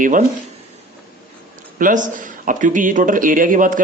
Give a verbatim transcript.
ए one plus, अब क्योंकि ये टोटल एरिया की बात कर